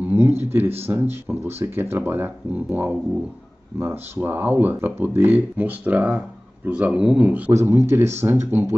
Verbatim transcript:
muito interessante quando você quer trabalhar com, com algo na sua aula para poder mostrar para os alunos coisa muito interessante, como por